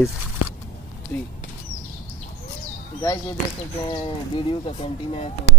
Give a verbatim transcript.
guys ये देख सकते हैं वीडियो का कैंटीन है तो